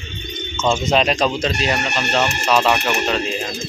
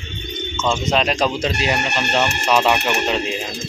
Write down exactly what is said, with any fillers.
काफ़ी सारे कबूतर दिए हमने, कम से कम सात आठ कबूतर दिए हैं हमने।